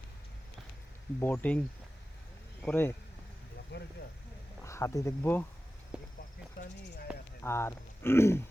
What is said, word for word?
boating করে হাতি দেখব আর